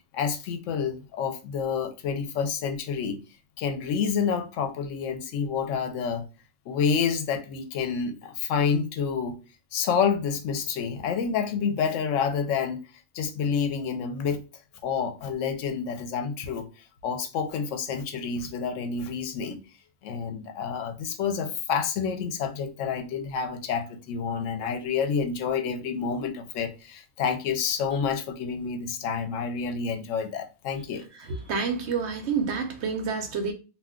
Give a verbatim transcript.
as people of the twenty-first century can reason out properly and see what are the ways that we can find to solve this mystery, I think that will be better rather than just believing in a myth or a legend that is untrue or spoken for centuries without any reasoning. And uh, this was a fascinating subject that I did have a chat with you on, and I really enjoyed every moment of it. Thank you so much for giving me this time. I really enjoyed that. Thank you. Thank you. I think that brings us to the